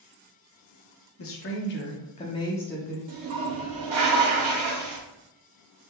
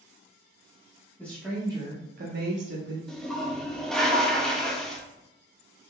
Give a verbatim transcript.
The stranger, amazed at the